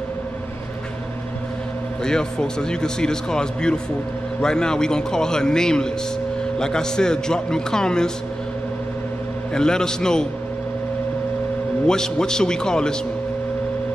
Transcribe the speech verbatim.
But yeah, folks, as you can see, this car is beautiful. Right now, we're gonna call her Nameless. Like I said, drop them comments and let us know what, what should we call this one.